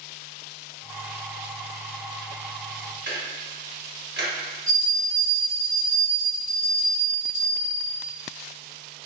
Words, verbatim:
(no speech)